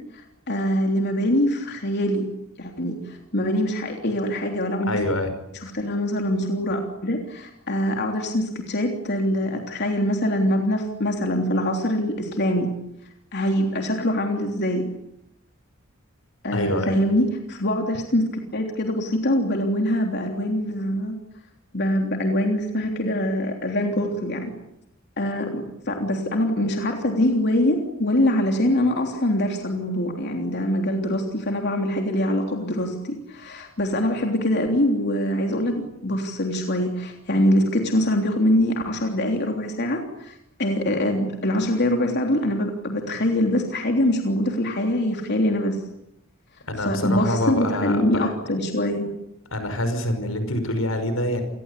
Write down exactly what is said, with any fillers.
آآ لمباني في خيالي، يعني مباني مش حقيقية ولا حاجة ولا مثلًا أيوه، أيوه. شُفت لها مثلًا صورة أو كده، آآ أقعد أرسم سكتشات ل أتخيّل مثلًا مبنى ف مثلًا في العصر الإسلامي، هيبقى شكله عامل إزاي. آآ أيوه، أيوه. فاهمني؟ فباقعد أرسم سكتشات كده بسيطة وبالوّنها بألوان ب بألوان اسمها كده فان جوخ يعني. آآ فبس أنا مش عارفة دي هواية والّا علشان أنا أصلًا دارسة الموضوع، يعني ده مجال دراستي فأنا باعمل حاجة ليها علاقة بدراستي، بس أنا باحب كده أوي وعايزة أقول لك بافصل شوية، يعني الsketch مثلًا بياخد منّي عشر دقايق، ربع ساعة، آآ آآ العشر دقايق، ربع ساعة دول أنا بابقى باتخيّل بس حاجة مش موجودة في الحياة، هي في خيالي أنا بس، أنا بصراحة فبافصل بابقى بتخلّيني باح أفصل شوية. أنا حاسس إن اللي أنتِ بتقولي عليه ده ي